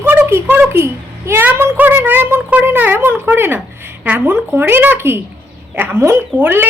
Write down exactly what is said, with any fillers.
করো কি করো কি এমন করে না এমন করে না এমন করে না এমন করে না কি এমন করলে